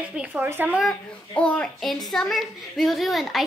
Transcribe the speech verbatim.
before summer or in summer, we will do an ice